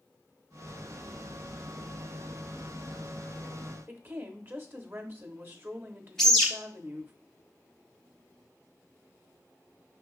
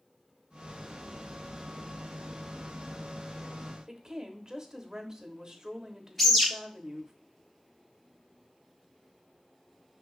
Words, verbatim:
It came just as Remsen was strolling into Fifth Avenue